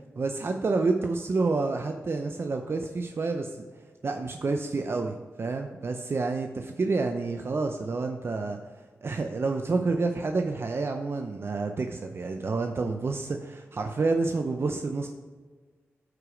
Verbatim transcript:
بس حتى لو جيت تبص له هو حتى مثلا لو كويس فيه شويه، بس لا مش كويس فيه قوي، فاهم؟ بس يعني التفكير يعني خلاص اللي هو انت لو بتفكر كده في حياتك الحقيقيه عموما هتكسب، يعني لو انت بتبص حرفيا اسمك بتبص لنص